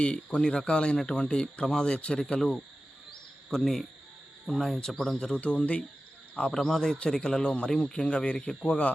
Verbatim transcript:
కొన్ని రకాలైనటువంటి ప్రమాద హెచ్చరికలు కొన్ని ఉన్నాయని చెప్పడం జరుగుతూ ఉంది. ఆ ప్రమాద హెచ్చరికలలో మరీ ముఖ్యంగా వీరికి ఎక్కువగా